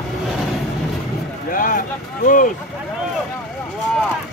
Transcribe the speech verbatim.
Ya, terus. Dua.